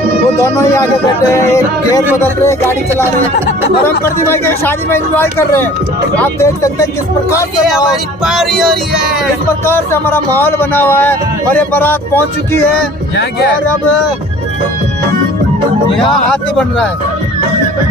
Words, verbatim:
वो दोनों ही आगे बैठे हैं, एक गेयर बदल रहे हैं, गाड़ी चला रहे हैं और हम प्रदीप भाई के शादी में एंजॉय कर रहे हैं। आप देख सकते हैं किस प्रकार से हमारी पारी हो रही है, किस प्रकार से हमारा माहौल बना हुआ है और ये बारात पहुंच चुकी है और अब यहाँ हाथी बन रहा है।